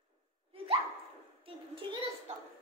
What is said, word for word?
ठीक है, ठीक है दोस्तों।